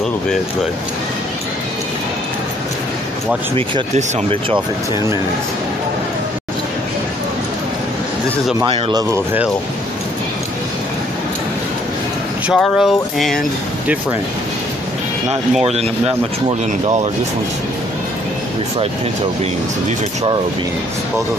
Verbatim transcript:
A little bit, but watch me cut this some bitch off in ten minutes. This is a minor level of hell. Charo and different. Not more than not much more than a dollar. This one's refried pinto beans, and these are charo beans. Both of